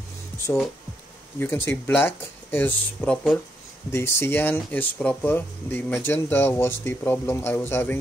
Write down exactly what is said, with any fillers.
So you can see black is proper, the cyan is proper, the magenta was the problem I was having,